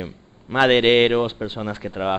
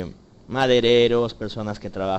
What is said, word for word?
madereros, personas que trabajan